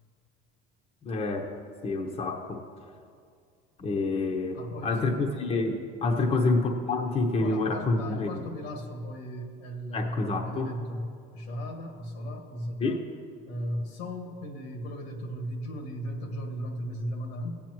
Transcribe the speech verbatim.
Eh, sì, un sacco. Ma E poi altre sempre cose, altre cose importanti che mi poi a vuoi quarto, al raccontare? quarto pilastro poi è il, Ecco, il esatto. cosiddetto Shahada, As-Salah, Sì. Az-Zakah, eh, Saum, quindi quello che hai detto tu, il digiuno di trenta giorni durante il mese di Ramadan,